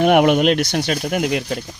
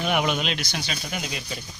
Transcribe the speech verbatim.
அவ்வளோ தூரம் டிஸ்டன்ஸ் எடுத்தால் தான் இந்த வேர் கிடைக்கும்.